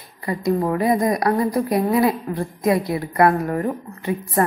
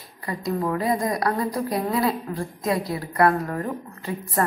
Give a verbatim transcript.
cutting board അത് അങ്ങനത്തെ ഒക്കെ എങ്ങനെ വൃത്തിയാക്കി എടുക്കാന്നുള്ളൊരു ട്രിക്സാണ്